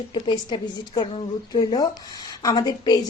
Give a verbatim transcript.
পেজটা ভিজিট করার অনুরোধ রইল। আমাদের পেজ